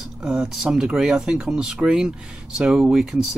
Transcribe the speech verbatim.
uh, to some degree, I think, on the screen, so we can see